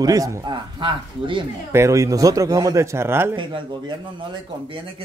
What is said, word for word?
Turismo. Para, ajá, turismo. Pero ¿y nosotros que somos de Charrales? Pero al gobierno no le conviene que